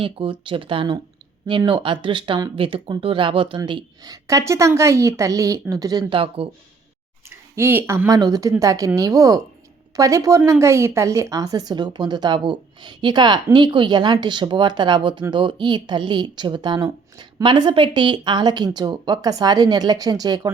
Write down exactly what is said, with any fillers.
నీకు చెబుతాను. నిన్ను అదృష్టం వెతుక్కుంటూ రాబోతుంది. ఖచ్చితంగా ఈ తల్లి నుదుటిని తాకు. ఈ అమ్మ నుదుటిని తాకి నీవు పరిపూర్ణంగా ఈ తల్లి ఆశీస్సులు పొందుతావు. ఇక నీకు ఎలాంటి శుభవార్త రాబోతుందో ఈ తల్లి చెబుతాను. మనసు పెట్టి ఆలకించు. ఒక్కసారి నిర్లక్ష్యం చేయకుండా